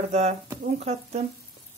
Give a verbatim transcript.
da un kattım.